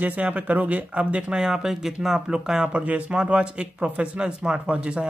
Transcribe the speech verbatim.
जैसे यहाँ पे करोगे अब देखना यहाँ पे कितना आप लोग का यहाँ पर जो स्मार्ट वॉच एक प्रोफेशनल स्मार्ट वॉच जैसा